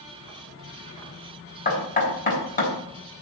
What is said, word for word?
(no speech)